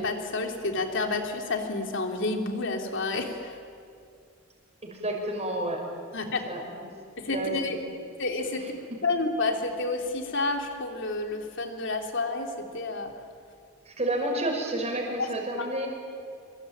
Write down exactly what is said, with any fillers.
Pas de sol, c'était de la terre battue, ça finissait en vieille boue la soirée. Exactement, ouais. C'était et c'était fun, quoi. C'était aussi ça, je trouve, le, le fun de la soirée, c'était... Euh... C'était l'aventure, tu sais jamais comment ça va terminer.